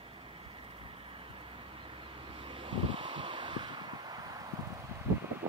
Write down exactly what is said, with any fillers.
(no speech)